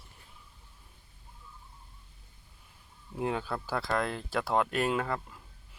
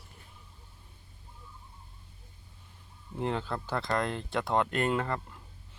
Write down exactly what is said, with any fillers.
นี่นะครับถ้าใครจะถอดเองนะครับ